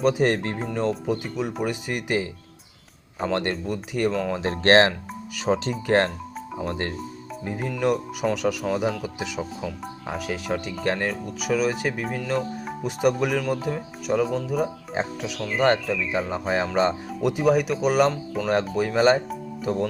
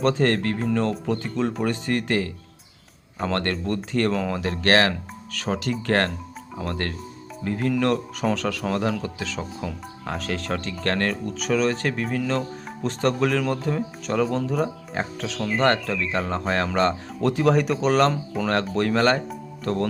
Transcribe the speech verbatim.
পথে বিভিন্ন প্রতিকূল পরিস্থিতিতে আমাদের বুদ্ধি এবং আমাদের জ্ঞান, সঠিক জ্ঞান আমাদের বিভিন্ন সমস্যার সমাধান করতে সক্ষম। আর সেই সঠিক জ্ঞানের উৎস রয়েছে বিভিন্ন পুস্তকগুলির মাধ্যমে। চলো বন্ধুরা, একটা সন্ধ্যা একটা বিকাল না হয় আমরা অতিবাহিত করলাম কোনো এক বইমেলায়। তো